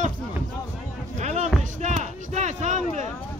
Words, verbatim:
Elan işte, işte sendir.